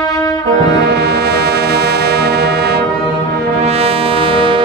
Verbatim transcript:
(no speech)